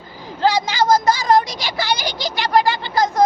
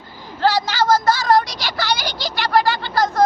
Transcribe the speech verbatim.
ನಾವೊಂದು ರೌಡಿಗೆ ಕಾಲು ಹಿಕ್ಕಿ ಚಪಾಟ ಕಳ್ಸೋ